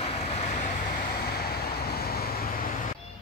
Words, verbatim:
(no speech)